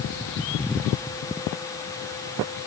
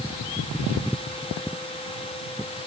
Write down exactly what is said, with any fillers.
(no speech)